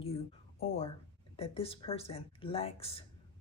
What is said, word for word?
you, or that this person lacks